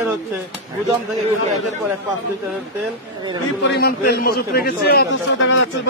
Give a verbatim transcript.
হচ্ছে গুদাম থেকে এক পাঁচ লিটারের তেল কি পরিমাণ তেল মজুত রেখেছে অথচ দেখা যাচ্ছে